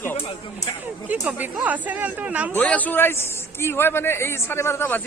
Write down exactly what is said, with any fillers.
কি কবি ক চেনেলটোৰ নাম কি হয় মানে এই চাৰে বাৰটা বাজি